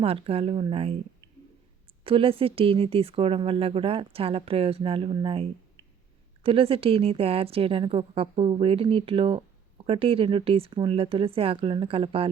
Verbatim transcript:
మార్గాలు ఉన్నాయి. తులసి టీని తీసుకోవడం వల్ల కూడా చాలా ప్రయోజనాలు ఉన్నాయి. తులసి టీని తయారు చేయడానికి ఒక కప్పు వేడి నీటిలో ఒకటి రెండు టీ స్పూన్ల తులసి ఆకులను కలపాలి.